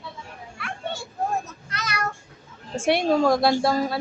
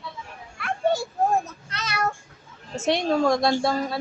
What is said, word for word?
Kasi no, magagandang